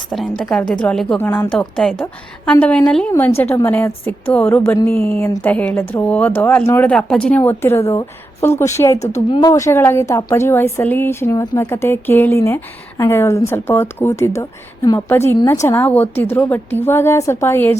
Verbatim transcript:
ಅಂತ ಕರೆದಿದ್ರು. ಅಲ್ಲಿಗೆ ಹೋಗೋಣ ಅಂತ ಹೋಗ್ತಾ ಇದ್ದು. ಅಂದ ವೇನಲ್ಲಿ ಮಂಜೇಟ ಮನೆ ಸಿಕ್ತು. ಅವರು ಬನ್ನಿ ಅಂತ ಹೇಳಿದ್ರು. ಓದೋ ಅಲ್ಲಿ ನೋಡಿದ್ರೆ ಅಪ್ಪಾಜಿನೇ ಓದ್ತಿರೋದು. ಫುಲ್ ಖುಷಿ ಆಯಿತು. ತುಂಬ ವರ್ಷಗಳಾಗಿತ್ತು ಅಪ್ಪಾಜಿ ವಾಯ್ಸಲ್ಲಿ ಶ್ರೀನಿವಾತ್ಮ ಕತೆ ಕೇಳಿನೇ. ಹಾಗಾಗಿ ಒಂದು ಸ್ವಲ್ಪ ಹೊತ್ತು ಕೂತಿದ್ದು. ನಮ್ಮ ಅಪ್ಪಾಜಿ ಇನ್ನೂ ಚೆನ್ನಾಗಿ ಓದ್ತಿದ್ರು. ಬಟ್ ಇವಾಗ ಸ್ವಲ್ಪ ಏಜ್